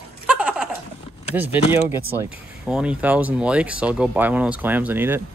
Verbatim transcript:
If this video gets like twenty thousand likes, I'll go buy one of those clams and eat it.